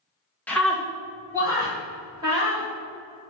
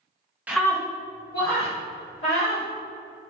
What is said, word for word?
Ha! Wah! Ha!